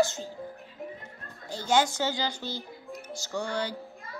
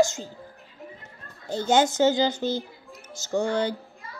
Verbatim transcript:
Hey guys, so just we scored.